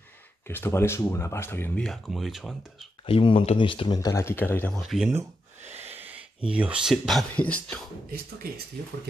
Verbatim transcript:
Que esto vale su buena pasta hoy en día, como he dicho antes. Hay un montón de instrumental aquí que ahora iremos viendo. Y observad esto. ¿Esto qué es, tío? Porque